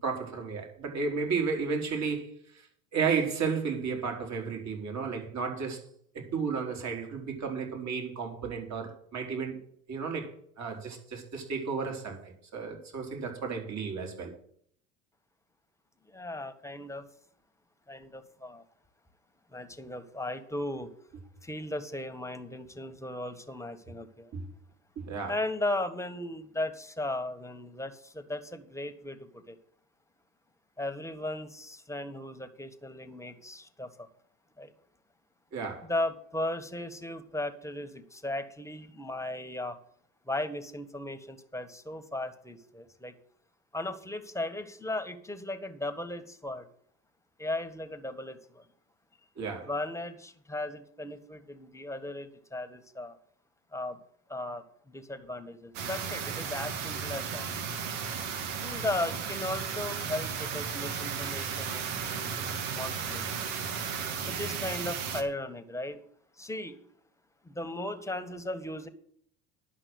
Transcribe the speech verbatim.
profit from A I. But eh, maybe ev- eventually A I itself will be a part of every team, you know, like not just a tool on the side. It will become like a main component, or might even, you know, like uh, just just just take over us sometimes. So, so I think that's what I believe as well. Yeah, kind of, kind of uh, matching up. I too feel the same. My intentions are also matching up here. Yeah. And uh, I mean that's uh, I mean that's that's a great way to put it. Everyone's friend who's occasionally makes stuff up, right? Yeah. The pervasive factor is exactly my uh, why misinformation spreads so fast these days. Like on a flip side, it's la- it's just like a double-edged sword. A I is like a double-edged sword. At Yeah. one edge, it has its benefit, in the other edge, it has its uh, uh, uh, disadvantages. That's it. It is as simple as that. And uh, it can also help detect misinformation in small places. It is kind of ironic, right? See, the more chances of using